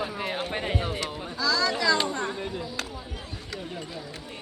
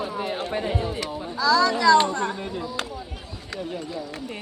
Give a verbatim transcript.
เอาไปไหนโตๆไหมอ๋อเจ้าค่ะ